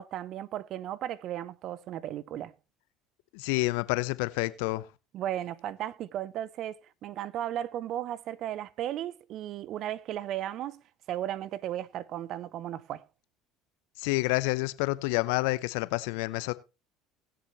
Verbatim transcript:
también, ¿por qué no? Para que veamos todos una película. Sí, me parece perfecto. Bueno, fantástico. Entonces, me encantó hablar con vos acerca de las pelis y una vez que las veamos, seguramente te voy a estar contando cómo nos fue. Sí, gracias. Yo espero tu llamada y que se la pase bien. Me